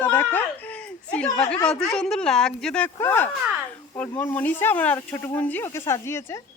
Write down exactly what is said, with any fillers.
তো দেখো শিল্পাকে কত সুন্দর লাগছে, দেখো ওর মন মনীষা আমার আর ছোট বোনজি ওকে সাজিয়েছে।